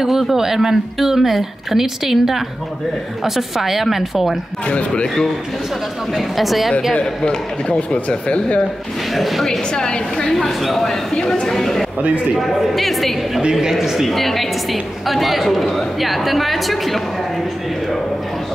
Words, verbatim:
Det går ud på, at man yder med granitstenen der, og så fejrer man foran. Kan man sgu da ikke gå? Altså, jeg... jeg... Det kommer sgu da til at falde her. Okay, så et curlinghold for fire mennesker. Og det er en sten? Det er en sten. Og det er en rigtig sten? Det er en rigtig sten. Og det, ja, den vejer tyve kilo.